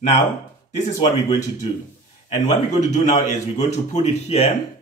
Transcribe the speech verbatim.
Now, this is what we're going to do. And what we're going to do now is we're going to put it here